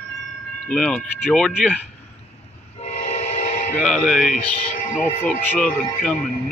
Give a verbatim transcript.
Lennox, Georgia. Got a Norfolk Southern coming